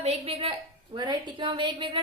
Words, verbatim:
वेगवेगळ्या व्हरायटी किंवा वेगवेगळ्या